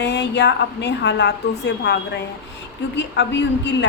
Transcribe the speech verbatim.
हैं या अपने हालातों से भाग रहे हैं, क्योंकि अभी उनकी